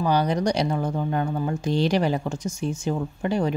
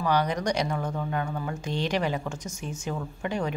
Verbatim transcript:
ആകരുത് എന്നുള്ളതുകൊണ്ടാണ് നമ്മൾ തീരെ വില കുറച്ച് സി സി ഉൾപ്പെടെ ഒരു